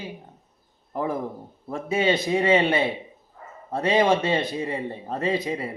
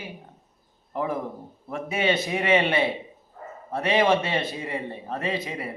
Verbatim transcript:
ಅವಳು ಒದ್ದೆಯ ಸೀರೆಯಲ್ಲೇ, ಅದೇ ಒದ್ದೆಯ ಸೀರೆಯಲ್ಲೇ, ಅದೇ ಸೀರೆಯಲ್ಲೇ